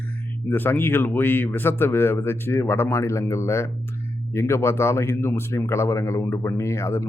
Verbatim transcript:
இந்த சங்கிகள் போய் விஷத்தை வி விதைச்சி வட மாநிலங்களில் எங்கே பார்த்தாலும் ஹிந்து முஸ்லீம் கலவரங்களை உண்டு பண்ணி அதன்